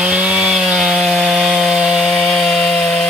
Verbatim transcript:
(no speech)